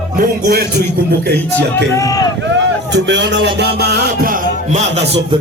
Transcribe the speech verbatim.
Mungu wetu, ikumbuke nchi ya Kenya. Tumeona wamama hapa, mothers of the